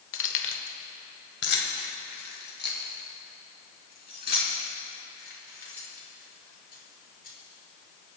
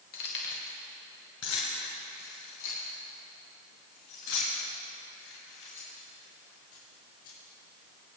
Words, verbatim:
(no speech)